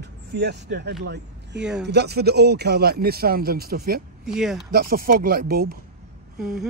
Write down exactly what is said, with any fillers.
Fiesta headlight. Yeah. That's for the old car like Nissans and stuff, yeah? Yeah. That's a fog light bulb. Mm-hmm.